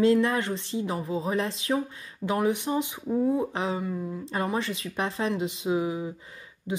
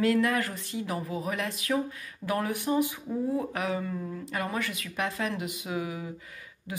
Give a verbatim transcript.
ménage aussi dans vos relations, dans le sens où, euh, alors moi je suis pas fan de ce, de